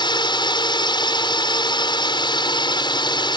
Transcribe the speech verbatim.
(no speech)